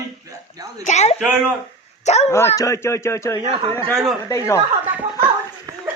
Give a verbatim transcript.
Chơi luôn. Chơi, chơi chơi chơi chơi nhá. Chơi luôn. Đây rồi.